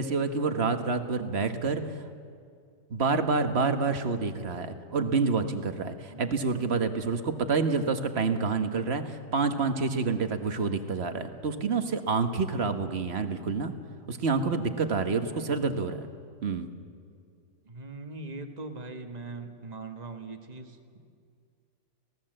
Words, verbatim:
ऐसे हुआ कि वो रात रात भर बैठकर बार बार बार बार शो देख रहा है और बिंज वॉचिंग कर रहा है, एपिसोड के बाद एपिसोड। उसको पता ही नहीं चलता उसका टाइम कहाँ निकल रहा है। पाँच पाँच छः छः घंटे तक वो शो देखता जा रहा है। तो उसकी ना उससे आंखें ख़राब हो गई हैं यार, बिल्कुल ना उसकी आंखों में दिक्कत आ रही है और उसको सर दर्द हो रहा है। हम्म। हम्म, ये तो भाई मैं मान रहा हूँ ये चीज़।